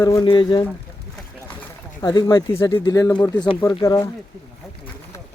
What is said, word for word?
सर्व नियोजन अधिक माहितीसाठी दिलेल्या नंबरवरती संपर्क करा।